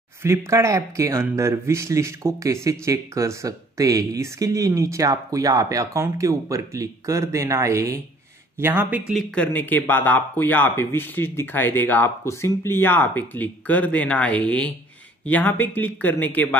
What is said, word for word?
Flipkart app के अंदर wish list को कैसे चेक कर सकते हैं, इसके लिए नीचे आपको यहाँ पे अकाउंट के ऊपर क्लिक कर देना है। यहाँ पे क्लिक करने के बाद आपको यहाँ पे विश लिस्ट दिखाई देगा, आपको सिंपली यहाँ पे क्लिक कर देना है। यहाँ पे क्लिक करने के बाद